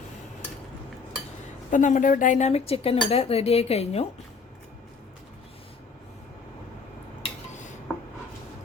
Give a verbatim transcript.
അപ്പം നമ്മുടെ dynamic chicken ഇവിടെ റെഡിയായി കഴിഞ്ഞു.